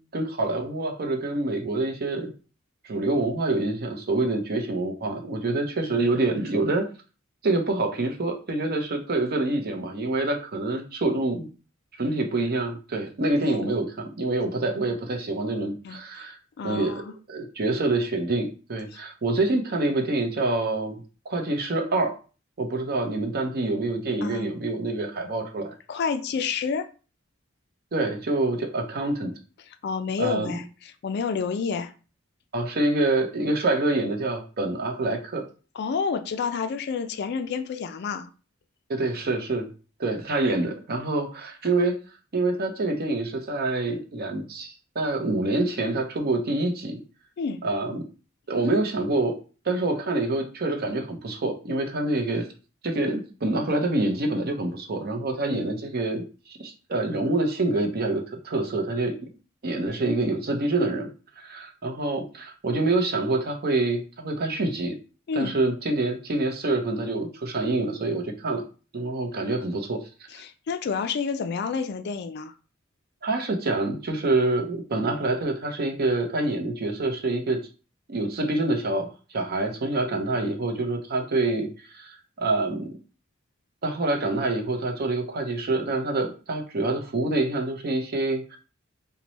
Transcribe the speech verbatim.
跟好莱坞啊，或者跟美国的一些主流文化有影响，所谓的觉醒文化，我觉得确实有点有的这个不好评说，就觉得是各有各的意见嘛，因为它可能受众群体不一样。对，那个电影我没有看，因为我不太我也不太喜欢那种呃哦，呃角色的选定。对，我最近看了一部电影叫《会计师二》，我不知道你们当地有没有电影院有啊，没有那个海报出来。会计师？对，就叫 Accountant。哦，没有呃哎，我没有留意哎。啊，是一个一个帅哥演的，叫本阿弗莱克。哦，我知道他就是前任蝙蝠侠嘛。对对，是是，对他演的。然后因为因为他这个电影是在两千在五年前他出过第一集。嗯啊、我没有想过，但是我看了以后确实感觉很不错，因为他那个这个本阿弗莱克这个演技本来就很不错，然后他演的这个呃人物的性格也比较有特特色，他就演的是一个有自闭症的人。然后我就没有想过他会他会拍续集，但嗯，是今年今年四月份他就出上映了，所以我去看了，然后感觉很不错。那主要是一个怎么样类型的电影呢？他是讲就是本拉弗莱特，他是一个他演的角色是一个有自闭症的小小孩，从小长大以后，就是他对，嗯，他后来长大以后，他做了一个会计师，但是他的他主要的服务对象都是一些